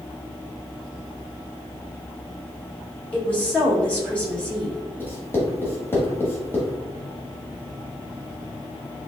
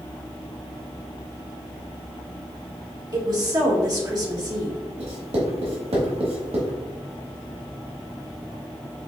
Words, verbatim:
It was so this Christmas Eve.